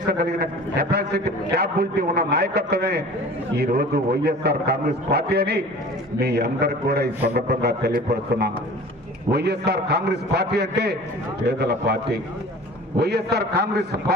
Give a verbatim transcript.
కలిగిన capacity capability ఉన్న నాయకత్వమే ఈ రోజు వైఎస్ఆర్ కాంగ్రెస్ పార్టీ అని మీ అందరికి కూడా ఈ సందర్భంగా తెలియపరుస్తున్నాను. వైఎస్ఆర్ కాంగ్రెస్ పార్టీ అంటే పేదల పార్టీ. వైఎస్ఆర్ కాంగ్రెస్